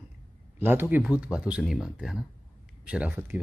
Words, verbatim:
लातों के भूत बातों से नहीं मानते, है ना। शराफत की